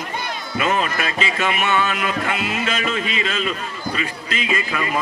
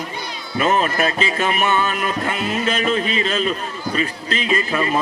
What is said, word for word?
ನೋಟಕ್ಕೆ ಕಮಾನು ಕಂಗಳು ಹಿರಲು ಸೃಷ್ಟಿಗೆ ಕಮಾನು.